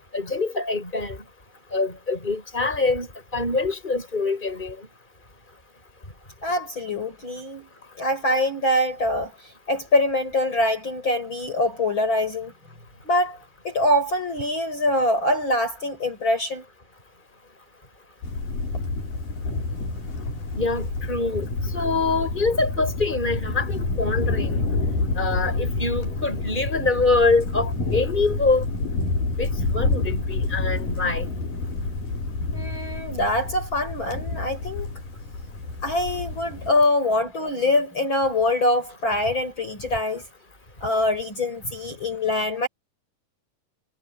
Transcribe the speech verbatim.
Uh, Jennifer Egan, uh, uh, they challenge conventional storytelling. Absolutely. I find that uh, experimental writing can be uh, polarizing, but it often leaves uh, a lasting impression. Yeah, true. So here's a question I have been pondering. Uh, if you could live in the world of any book, which one would it be and why? Hmm, that's a fun one. I think I would uh, want to live in a world of Pride and Prejudice, uh, Regency, England.